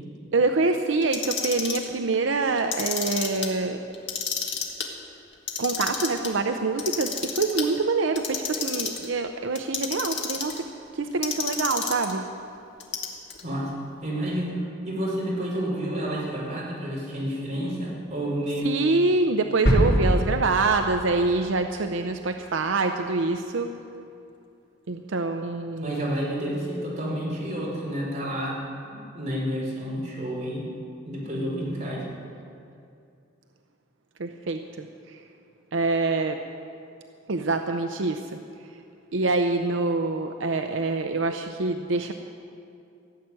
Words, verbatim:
Eu conheci a Itopê, minha primeira é, contato, né, com várias músicas, e foi muito maneiro, foi tipo assim, eu, eu achei genial, falei, nossa, que experiência legal, sabe? Nossa, eu imagino. E você depois ouviu elas gravadas pra ver se tinha diferença? Ou nem... Sim, depois eu ouvi elas gravadas, aí já adicionei no Spotify, tudo isso. Então... Mas a vibe deve ser totalmente outra, né? Tá lá na imersão, no show e depois eu vim em casa. Perfeito. É exatamente isso. E aí, no, é, é, eu acho que deixa